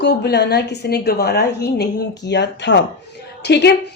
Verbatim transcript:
को बुलाना किसी ने गवारा ही नहीं किया था। ठीक है,